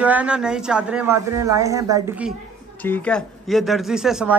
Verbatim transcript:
जो है ना नई चादरें वादरें लाए हैं बेड की, ठीक है। ये दर्जी से सवाई